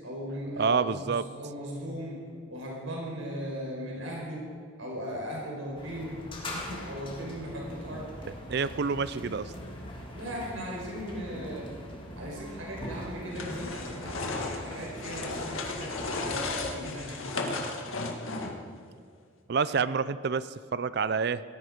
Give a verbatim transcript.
أو من اه أو مظ بالظبط. أو مظلوم وهربان آآ من أهله أو أ أهله ضاربينه أو واخدينه في حتّة حرب. هي كله ماشي كده اصلا. لأ إحنا عايزين عايزين حاجات يا عم كده حاجات كده. خلاص يا عم روح انت بس اتفرج على ايه